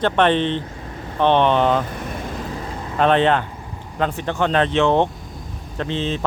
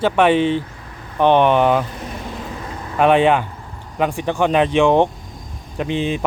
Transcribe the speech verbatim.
จะไปเอ่ออะไรอ่ะรังสิตนครนายกจะมี